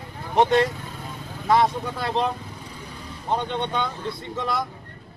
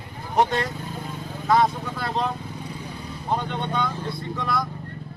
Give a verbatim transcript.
হতে নাশকতা এবং অরাজকতা বিশৃঙ্খলা